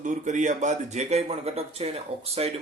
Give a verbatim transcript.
દૂર કર્યા બાદ જે કંઈ પણ ઘટક છે એને ઓક્સાઇડ